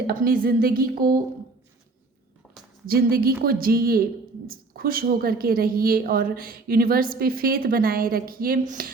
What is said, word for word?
अपनी ज़िंदगी को ज़िंदगी को जिए, खुश होकर के रहिए और यूनिवर्स पे फेथ बनाए रखिए।